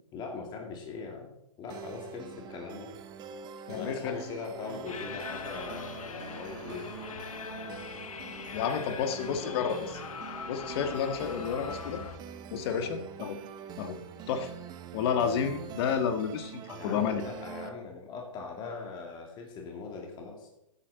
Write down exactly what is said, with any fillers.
لا ما صعبش ايه يعني. لا خلاص خلص الكلام. مفيش خلص كده هتقعد وكده حاجة. يا عم طب بص بص جرب بس. بص شايف اللي انا شايف اللي انا ماسكه ده؟ بص يا باشا اهو اهو تحفه والله العظيم. ده لو لبسته هتبقى مالي. لا يا عم المقطع ده سلسلة الموضة دي خلاص.